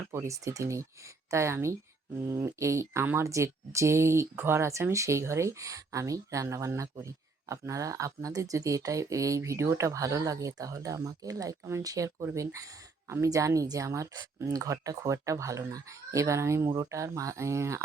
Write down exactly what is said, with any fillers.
পরিস্থিতি নেই। তাই আমি এই আমার যে যেই ঘর আছে আমি সেই ঘরেই আমি রান্নাবান্না করি। আপনারা আপনাদের যদি এটাই এই ভিডিওটা ভালো লাগে তাহলে আমাকে লাইক কমেন্ট শেয়ার করবেন। আমি জানি যে আমার ঘরটা খুব একটা ভালো না। এবার আমি মুড়োটা আর মা